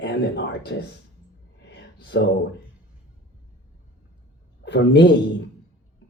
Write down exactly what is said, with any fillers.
and an artist. So for me,